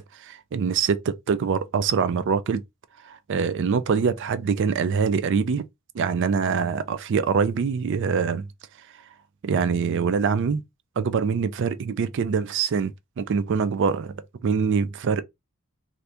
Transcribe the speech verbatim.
ان الست بتكبر اسرع من الراجل. آه، النقطة دي حد كان قالها لي قريبي، يعني انا في قرايبي، آه، يعني ولاد عمي اكبر مني بفرق كبير جدا في السن، ممكن يكون اكبر مني بفرق